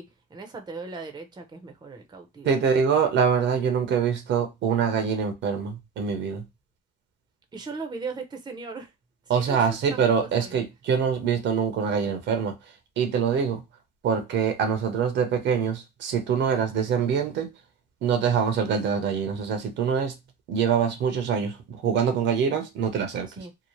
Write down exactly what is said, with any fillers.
En esa te doy la derecha, que es mejor el cautivo. Si te digo la verdad, yo nunca he visto una gallina enferma en mi vida. Y yo en los videos de este señor... O sea, sí, pero es que yo no he visto nunca una gallina enferma. Y te lo digo, porque a nosotros de pequeños, si tú no eras de ese ambiente, no te dejaban acercarte a las gallinas. O sea, si tú no es, llevabas muchos años jugando con gallinas, no te las acerques. Sí.